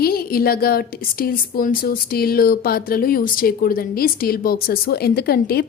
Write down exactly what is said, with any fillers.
ఇలాగా steel spoons, steel పాత్రలు use చేయకూడదండి, స్టీల్ బాక్సెస్. ఎందుకంటే